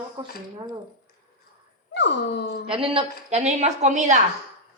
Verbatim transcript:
No he cocinado. No. Ya no, hay, no, ya no hay más comida.